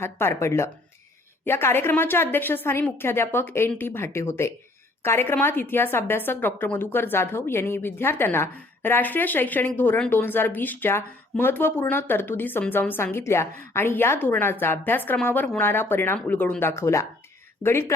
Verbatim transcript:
पार पडलं। या कार्यक्रमाच्या अध्यक्षस्थानी मुख्याध्यापक एन टी भाटे होते। कार्यक्रमात इतिहास अभ्यासक डॉक्टर मधुकर जाधव यांनी विद्यार्थ्यांना राष्ट्रीय शैक्षणिक धोरण दोन हजार वीसच्या महत्त्वपूर्ण तरतुदी समजावून सांगितल्या आणि या धोरणाचा अभ्यासक्रमावर होणारा परिणाम उलगडून दाखवला। गणित